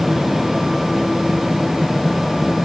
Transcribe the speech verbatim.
(no speech)